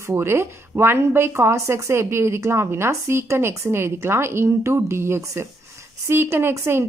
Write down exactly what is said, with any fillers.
four one by cos x எப்படி எழுதிக்கலாம் அப்படினா secant x ன்னு எழுதிக்கலாம் into dx secant x